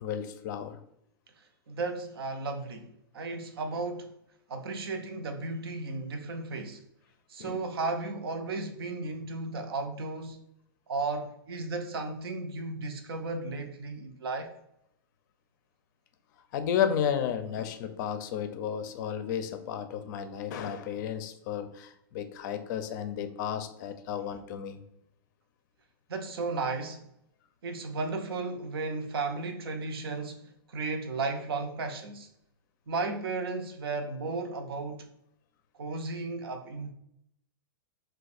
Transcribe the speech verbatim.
Welsh flower. That's uh, lovely. Uh, It's about appreciating the beauty in different ways. So, have you always been into the outdoors, or is that something you discovered lately in life? I grew up near a national park, so it was always a part of my life. My parents were big hikers and they passed that love on to me. That's so nice. It's wonderful when family traditions create lifelong passions. My parents were more about cozying up in